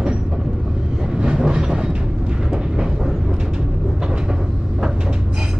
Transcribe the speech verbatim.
(no speech)